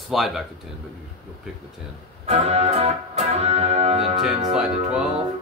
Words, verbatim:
slide back to ten, but you, you'll pick the ten. And then ten, slide to twelve.